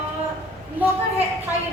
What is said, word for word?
लोगों